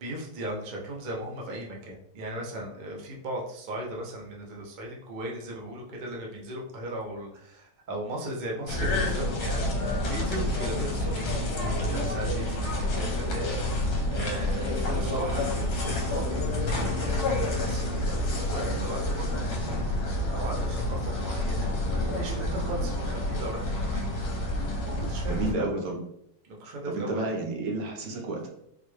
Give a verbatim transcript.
بيفضي عند شكلهم زي ما هم في أي مكان، يعني مثلًا آآ في بعض الصعايدة مثلًا من الصعيد الجواني زي ما بيقولوا كده، لمّا بينزلوا القاهرة أو ال أو مصر زي مصر كده شكلهم بيقتلوا الكلاب الصبح، يعني مثلًا بيمشوا في المكان فلاقي آآ فول الصباح ناس عارف اللي هو عندهم أهالي أو عندهم ثقافة معينة، الشغل ده خالص جميل أوي. ما كنتش فاهم جميل كده. أوي طبعًا. ما كنتش فاهم ده في طب أنت الأول. بقى يعني إيه اللي حسسك وقتها؟